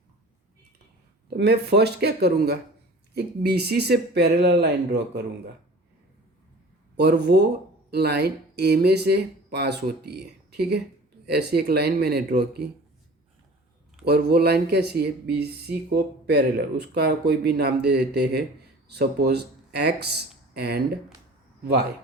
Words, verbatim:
तो मैं फर्स्ट क्या करूँगा, एक बी सी से पैरेलल लाइन ड्रॉ करूँगा और वो लाइन ए में से पास होती है। ठीक है, ऐसी एक लाइन मैंने ड्रॉ की और वो लाइन कैसी है, बी सी को पैरेलल, उसका कोई भी नाम दे देते हैं, सपोज एक्स एंड वाई।